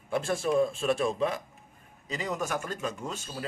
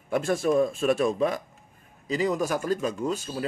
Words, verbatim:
Tapi saya sudah coba. Ini untuk satelit bagus, kemudian